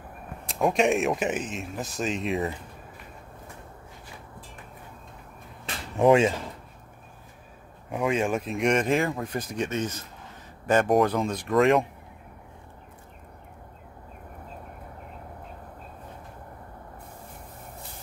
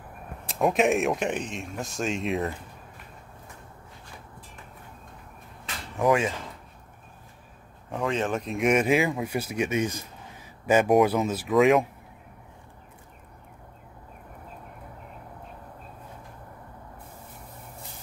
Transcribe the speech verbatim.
Okay, okay, let's see here. Oh yeah. Oh yeah, looking good here. We're fixing to get these bad boys on this grill.